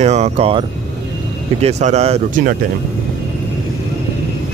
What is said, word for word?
car क्योंकि सारा रुट्टी ना टाइम